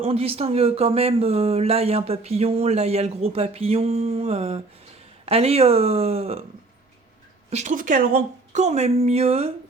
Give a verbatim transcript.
On distingue quand même, euh, là il y a un papillon, là il y a le gros papillon. Euh, elle est, euh, je trouve qu'elle rend quand même mieux